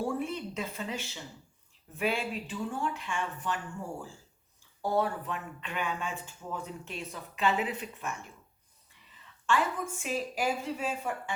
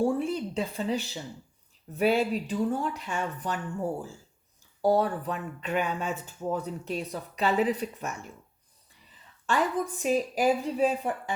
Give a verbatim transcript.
only definition where we do not have one mole or one gram as it was in case of calorific value. I would say everywhere for